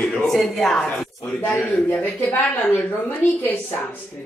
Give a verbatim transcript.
sediati dall'India perché parlano il brahmaniche e il sanscrito.